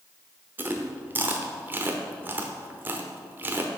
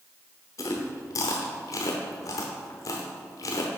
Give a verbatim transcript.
(no speech)